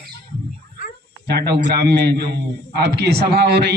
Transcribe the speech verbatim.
टाटा ग्राम में जो आपकी सभा हो रही